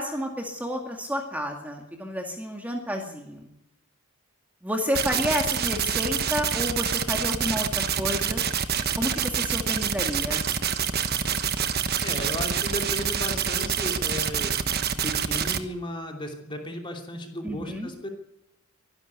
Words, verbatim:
uma pessoa para sua casa, digamos assim, um jantarzinho. Você faria essa receita ou você faria alguma outra coisa? Como que você se organizaria? É, eu acho que depende bastante é, do clima, des- depende bastante do gosto das Uhum. pessoas.